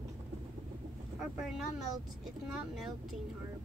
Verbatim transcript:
Harper, not melt. It's not melting, Harp.